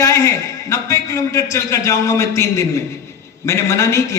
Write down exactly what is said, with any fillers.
आए हैं, नब्बे किलोमीटर चलकर जाऊंगा मैं तीन दिन में, मैंने मना नहीं किया।